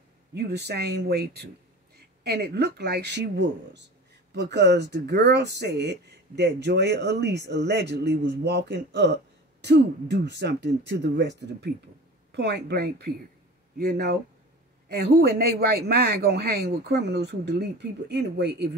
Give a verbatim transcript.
you the same way too. And it looked like she was, because the girl said that Joya Elise allegedly was walking up to do something to the rest of the people. Point blank period. You know? And who in their right mind gonna hang with criminals who delete people anyway if